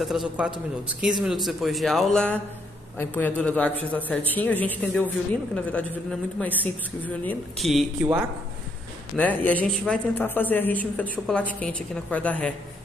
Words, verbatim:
atrasou quatro minutos. quinze minutos depois de aula, a empunhadura do arco já está certinho. A gente entendeu o violino, que na verdade o violino é muito mais simples que o violino, que, que o arco, né? E a gente vai tentar fazer a rítmica do chocolate quente aqui na corda Ré.